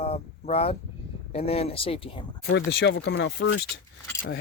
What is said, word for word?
uh, rod, and then a safety hammer. For the shovel coming out first, uh,